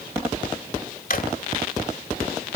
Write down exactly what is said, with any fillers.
(no speech)